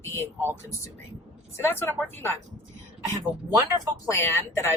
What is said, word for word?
being all consuming. So that's what I'm working on. I have a wonderful plan that I